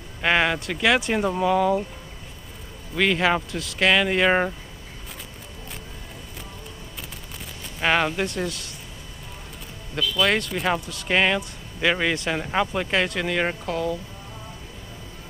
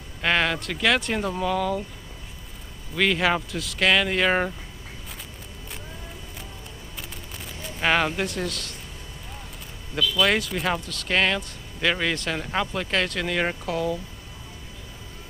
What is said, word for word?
And to get in the mall, we have to scan here. And this is the place we have to scan. There is an application here called